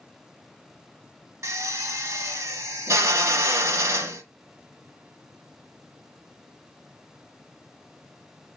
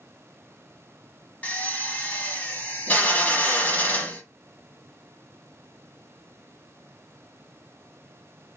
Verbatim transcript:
(no speech)